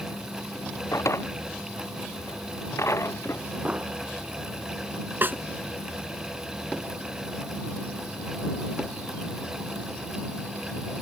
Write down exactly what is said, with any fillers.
(no speech)